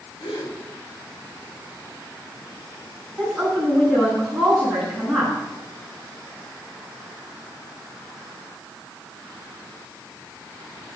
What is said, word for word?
Let's open the window and call to her to come up.